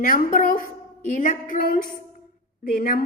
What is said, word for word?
number of electrons, the number